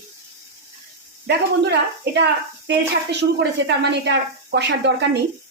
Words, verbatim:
দেখো বন্ধুরা, এটা তেল ছাড়তে শুরু করেছে, তার মানে এটা কষার দরকার নেই।